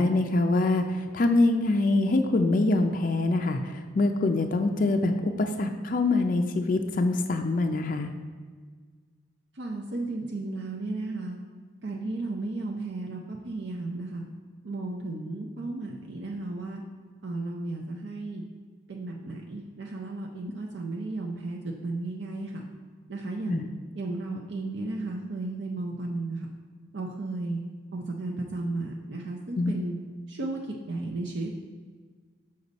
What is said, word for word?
ได้ไหมคะว่าทำยังไงให้คุณไม่ยอมแพ้นะคะเมื่อคุณจะต้องเจอแบบอุปสรรคเข้ามาในชีวิตซ้ำๆอะนะคะค่ะซึ่งจริงๆแล้วเนี่ยนะคะการที่เราไม่ยอมแพ้เราก็พยายามนะคะมองถึงเป้าหมายนะคะว่าเอ่อเราอยากจะให้เป็นแบบไหนนะคะแล้วเราเองก็จะไม่ได้ยอมแพ้จุดนั้นง่ายๆค่ะนะคะอย่างอย่างเราเองเนี่ยนะคะเคยเคยมองตอนหนึ่งอะค่ะเราเคยออกจากงานประจำมานะคะซึ่งเป็นช่วงวิกฤตใหญ่ในชีวิต